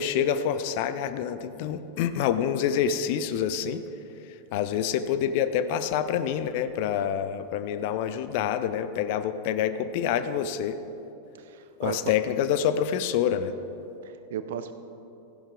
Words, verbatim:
chega a forçar a garganta. Então, alguns exercícios assim, às vezes você poderia até passar para mim, né? Para me dar uma ajudada, né? Pegar, vou pegar e copiar de você com as técnicas da sua professora, né? Eu posso